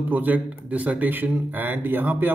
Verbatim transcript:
project, dissertation and यहाँ पे